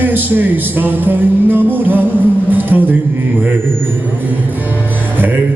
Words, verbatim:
Sei stata innamorata di me.